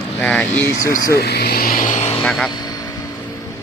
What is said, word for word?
Isuzu นะครับ